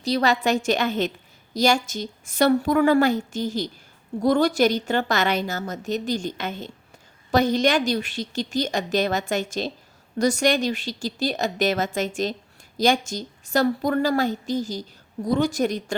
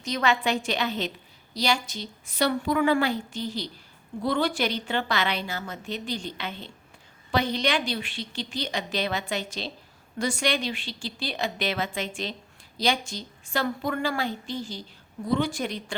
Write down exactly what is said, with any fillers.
किती वाचायचे आहेत याची संपूर्ण माहितीही गुरुचरित्र पारायणामध्ये दिली आहे. पहिल्या दिवशी किती अध्याय वाचायचे, दुसऱ्या दिवशी किती अध्याय वाचायचे याची संपूर्ण माहितीही गुरुचरित्र